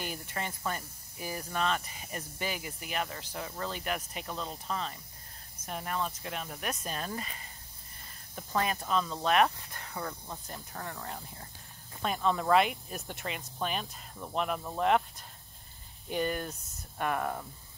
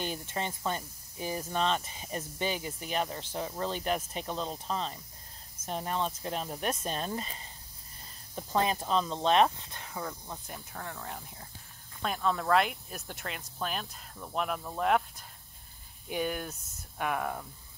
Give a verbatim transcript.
The transplant is not as big as the other, so it really does take a little time. So now let's go down to this end. The plant on the left, or let's see, I'm turning around here. The plant on the right is the transplant. The one on the left is um,